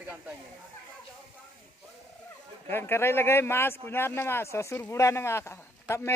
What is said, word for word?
Keren-keren lagi mas, kunyar nama, sosur bulan nama, tak